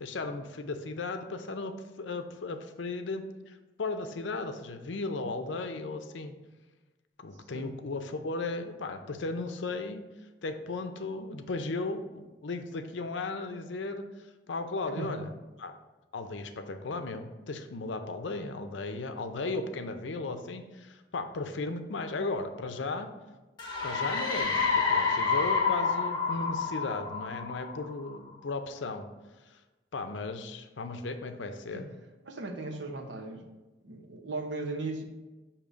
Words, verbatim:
deixaram de preferir a cidade e passaram a, a, a preferir fora da cidade, ou seja, vila ou aldeia ou assim. O que tem o a favor é, pá, por isso eu não sei até que ponto, depois eu ligo-te daqui a um ano a dizer, pá, Cláudio, olha, pá, aldeia é espetacular, meu, tens que mudar para a aldeia, aldeia, aldeia ou pequena vila ou assim, pá, prefiro muito mais. Agora, para já, para já não é isso, se vou quase como necessidade, não é, não é por, por opção, pá, mas vamos ver como é que vai ser. Mas também tem as suas vantagens, logo desde o início.